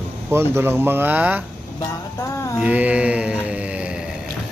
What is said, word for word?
Pondo ng mga bata. Yeah.